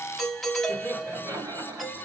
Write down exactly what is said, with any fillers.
(no speech)